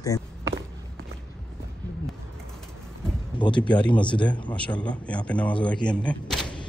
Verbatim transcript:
बहुत ही प्यारी मस्जिद है माशाल्लाह। यहाँ पे नमाज अदा की हमने।